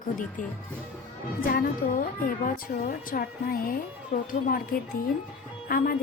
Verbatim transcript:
দিতে। জানো তো এবছর ছট মায়ের প্রথম অর্ঘের দিন আমাদের